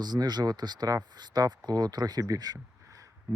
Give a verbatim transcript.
знижувати ставку трохи більше.